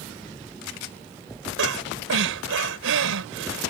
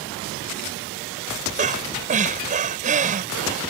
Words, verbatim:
(no speech)